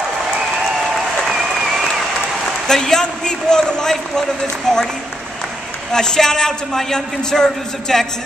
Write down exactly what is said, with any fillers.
The young people are the lifeblood of this party. A shout out to my young conservatives of Texas.